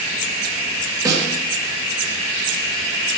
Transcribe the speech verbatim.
(no speech)